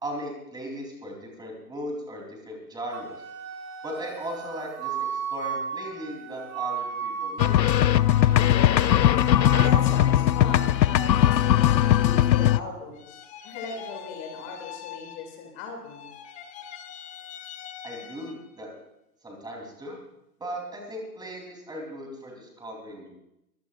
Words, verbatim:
I'll make playlists for different moods or different genres. But I also like just exploring playlists that other people make. That sounds fun. I also like individual albums. I like the way an artist arranges an album. I do that sometimes too, but I think playlists are good for discovering